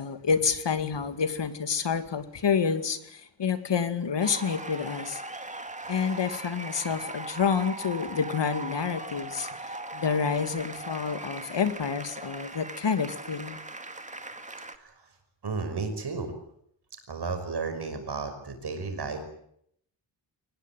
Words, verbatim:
It's funny how different historical periods, you know, can resonate with us. And I found myself drawn to the grand narratives, the rise and fall of empires, or that kind of thing. Mm, me too. I love learning about the daily life